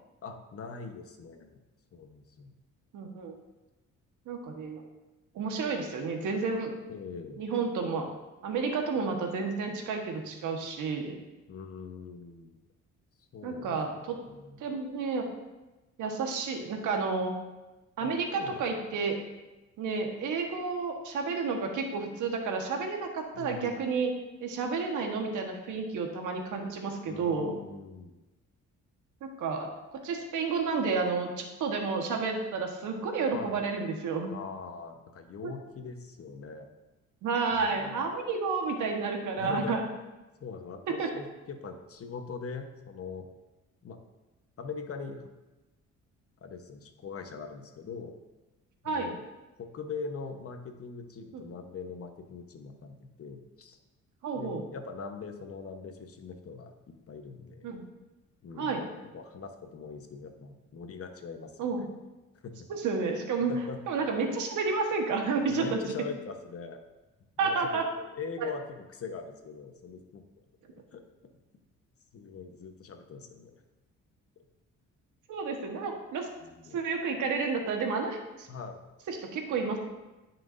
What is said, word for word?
あ、ないですね。そうです。うんうん。なんかね、面白いですよね。全然、え日本とも、アメリカともまた全然近いけど違うし、ー、うーん、なんそうですか、とってもね、優しい。なんかあの、アメね。リカとか行って、ね、英語を喋るのが結構普通だから、喋れなかったら逆うん、に、え喋れないのみたいな雰囲気をたまに感じますけうど、ん、なんか、こっちスペイン語なんで、あの、ちょっとでも喋ったらすっごい喜ばれるんですよ。ああ、なんか陽気ですよね。うはい。アん。ミーゴみたいになるから。そうなんです。私、やっぱ仕事で、その、まあ、アメリカに、あれですね、出向会社があるんですけど、そはい。の、北米のマーケティングチームとうん。南米のマーケティングチームが分かれてほうて、で、やっぱほ南米、その南米出身の人がいっぱいいるんで、う。うん。うん、はい。こう話すことも多いんですけど、やっぱノリが違いますよね。うん。そうですよね。しかも、しかもなんかめっちゃ喋りませんかあの人めっちゃ喋ってたち。ますね。もうちょっと、英語は結構癖があるんですけど、それもすごいずっと喋ってますよね。そうですよ。でも、ロス、うん、よく行かれるんだったら、でもあの辺、はそういう人結構います。